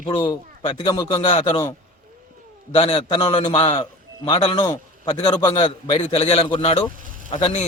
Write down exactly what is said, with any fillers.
ఇప్పుడు పత్రికాముఖంగా అతను దాని తనలోని మా మాటలను పత్రికా రూపంగా బయటకు తెలియజేయాలనుకున్నాడు. అతన్ని